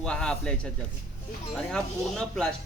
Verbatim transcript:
हा आपल्या ह्याच्यात जातो आणि हा पूर्ण प्लास्टिक